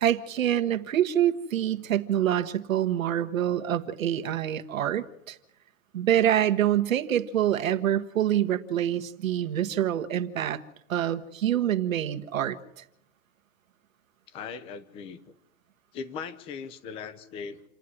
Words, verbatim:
I can appreciate the technological marvel of A I art, but I don't think it will ever fully replace the visceral impact of human made art. I agree. It might change the landscape